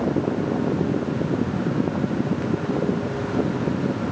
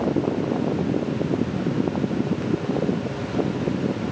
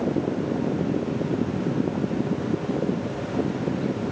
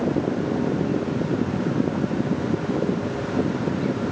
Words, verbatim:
(no speech)